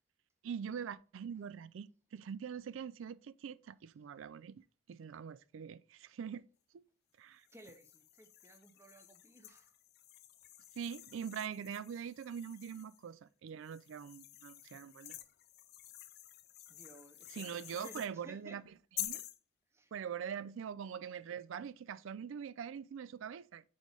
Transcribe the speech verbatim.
Y yo me bajé y le digo, Raquel, te están tirando no sé qué, han sido esta, esta y esta. Y fuimos a hablar con ella. Diciendo, vamos, es que... Es que... ¿Qué le dijiste? ¿Tiene algún problema conmigo? Sí, y en plan, que tenga cuidadito que a mí no me tiren más cosas. Y ya no nos tiraron, no nos tiraron más nada. Dios. Sino yo, por el borde de la piscina, por el borde de la piscina, como que me resbalo y es que casualmente me voy a caer encima de su cabeza.